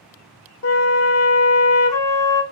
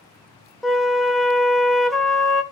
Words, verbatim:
(no speech)